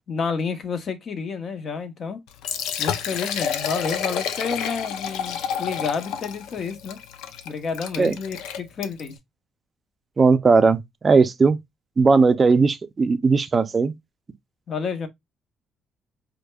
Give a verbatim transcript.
na linha que você queria, né? Já, então. Muito feliz mesmo. Valeu, valeu por ter, né, ligado e ter dito isso, né? Obrigadão É, mesmo e fico feliz. pronto, cara. É isso, viu? Boa noite aí des- e e descansa aí. Valeu, João.